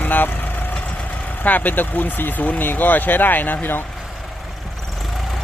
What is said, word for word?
นะครับถ้าเป็นตระกูลสี่สิบนี่ก็ใช้ได้นะพี่น้อง